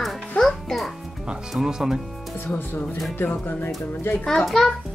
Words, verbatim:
あ、そっか。あ、その差ね。そうそう、絶対わかんないと思う。じゃあ行くか。